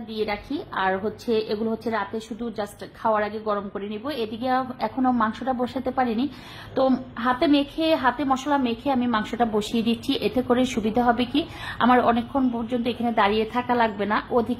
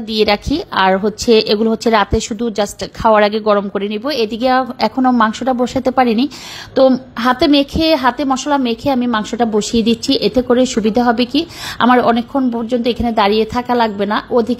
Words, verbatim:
দিয়ে রাখি আর হচ্ছে এগুলো হচ্ছে রাতে শুধু জাস্ট খাওয়ার আগে গরম করে নিব। এদিকে এখনো মাংসটা বসাতে পারিনি, তো হাতে মেখে হাতে মশলা মেখে আমি মাংসটা বসিয়ে দিচ্ছি। এতে করে সুবিধা হবে কি, আমার অনেকক্ষণ পর্যন্ত এখানে দাঁড়িয়ে থাকা লাগবে না, ওদিকে